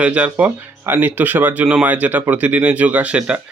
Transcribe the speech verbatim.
হয়ে যাওয়ার পর আর নিত্য সেবার জন্য মায়ের যেটা প্রতিদিনের যোগা সেটা